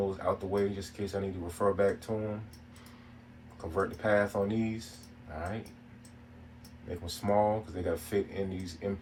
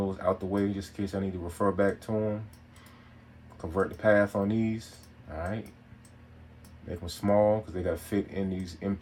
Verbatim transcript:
out the way just in case I need to refer back to them. Convert the path on these. All right. Make them small because they got to fit in these empty